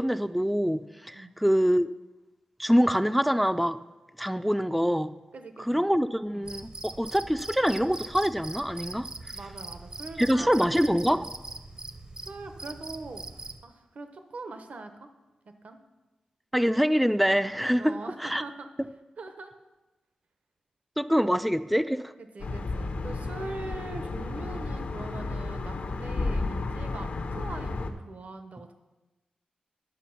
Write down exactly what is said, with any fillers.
데서도 그 주문 가능하잖아. 막 장 보는 거. 그지, 그런 그지. 걸로 좀 어, 어차피 술이랑 이런 것도 사야 되지 않나? 아닌가? 맞아, 맞아. 술 걔가 술 사야 마실 돼. 건가? 술 그래도 아, 그래도 조금 마시지 않을까? 약간. 하긴 생일인데 어. 조금은 마시겠지? 그치, 그치. 그 술 종류는 그러면은 나 근데 얘가 호주 와인 좋아한다고